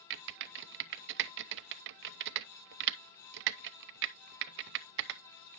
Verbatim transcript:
(no speech)